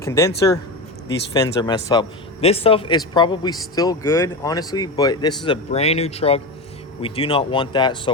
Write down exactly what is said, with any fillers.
Condenser, these fins are messed up. This stuff is probably still good, honestly, but this is a brand new truck. We do not want that. So